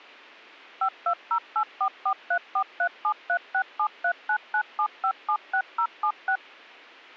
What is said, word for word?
(no speech)